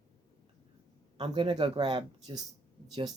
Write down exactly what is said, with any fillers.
I'm going to go grab just, just